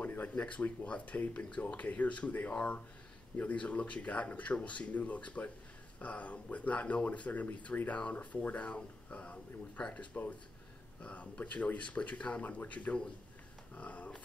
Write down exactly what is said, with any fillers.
like next week we'll have tape and go, okay, here's who they are. You know, these are the looks you got, and I'm sure we'll see new looks, but um, with not knowing if they're going to be three down or four down, um, and we've practiced both. Um, but, you know, you split your time on what you're doing. Uh,